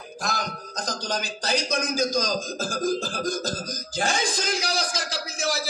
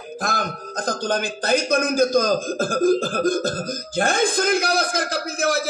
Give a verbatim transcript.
थांब, आता तुला मी ताईत बनवून देतो. जय सुनील गावस्कर, कपिल देवाचे